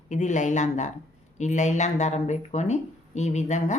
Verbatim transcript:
ఇది లైలాన్ దారం. ఈ లైలాన్ దారం పెట్టుకొని ఈ విధంగా